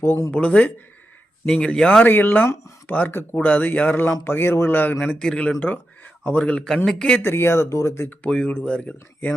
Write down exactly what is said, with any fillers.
போகும் பொழுது நீங்கள் யாரையெல்லாம் பார்க்கக்கூடாது, யாரெல்லாம் பகைவர்களாக நினைத்தீர்கள் என்றோ அவர்கள் கண்ணுக்கே தெரியாத தூரத்திற்கு போய்விடுவார்கள்.